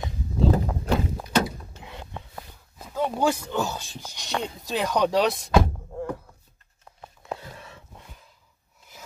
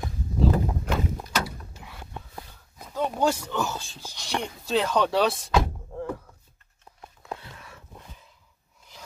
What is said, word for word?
Oh, boys. Oh, shit. It's very hot, those.